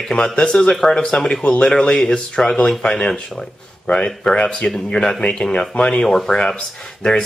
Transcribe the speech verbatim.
This is a card of somebody who literally is struggling financially, right? Perhaps you're not making enough money, or perhaps there's